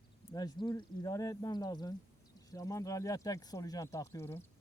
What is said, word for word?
Mecbur idare etmem lazım. Şaman ralliye tek solucan takıyorum.